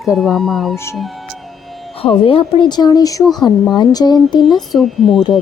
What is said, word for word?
કરવામાં આવશે। હવે આપણે જાણીશું હનુમાન જયંતીના શુભ મુહૂર્ત।